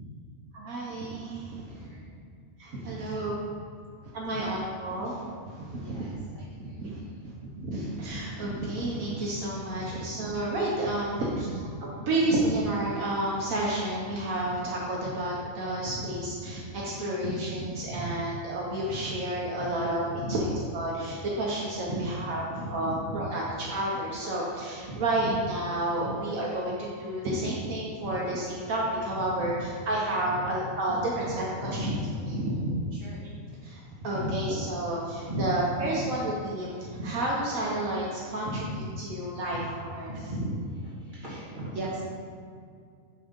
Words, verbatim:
Hi. Hello. Am I audible? Yes, I can hear you. Okay, thank you so much. So, right, um, th- previously in our um, session, we have tackled about the space explorations, and uh, we have shared a lot of insights about the questions that we have uh, thrown at each other. So, right now, we are going to do the same thing for the same topic. However, I have a, a different set of questions for you. Sure. Okay, so the first one would be, how do satellites contribute to life on Earth? Yes.